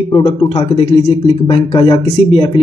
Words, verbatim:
product उठा के देख लीजिए क्लिक बैंक का या किसी भी एफिलिएट